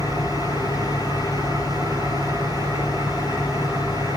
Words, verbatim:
(no speech)